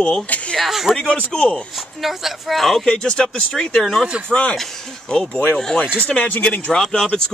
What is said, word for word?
Yeah. Where do you go to school? Northrop Frye. Okay, just up the street there, Northrop Frye. Oh boy, oh boy. Just imagine getting dropped off at school.